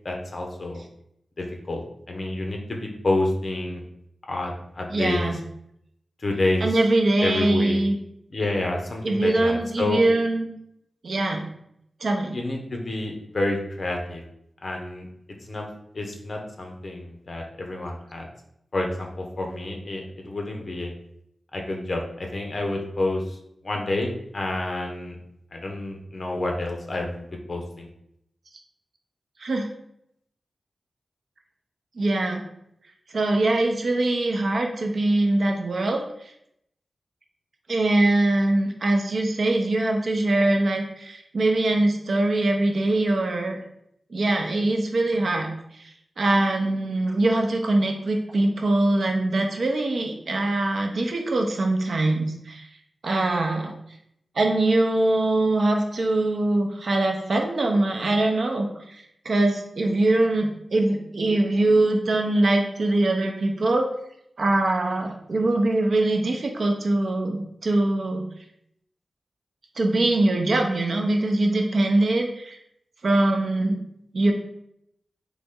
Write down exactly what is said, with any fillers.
that's also difficult. I mean, you need to be posting at at Yeah. least two And days every every week. day, Yeah, yeah, if something you like that. don't, if So you don't, yeah, tell me. you need to be very creative, and it's not it's not something that everyone has. For example, for me, it, it wouldn't be a good job. I think I would post one day, and I don't know what else I would be posting. Yeah. So yeah, it's really hard to be in that world. And as you said, you have to share like maybe an story every day or yeah, it- it's really hard. And you have to connect with people and that's really uh difficult sometimes. Uh and you have to have a fandom, I I don't know. Because if you don't, if if you don't like to the other people, uh, it will be really difficult to to to be in your job, you know, because you depended from your